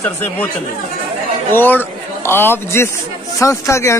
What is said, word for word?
से वो चलेगी। और आप जिस संस्था के